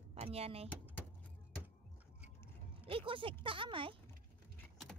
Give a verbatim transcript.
Pan yan eh. Liko sekta amay.